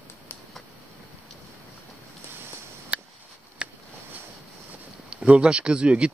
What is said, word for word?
Yoldaş kızıyor, git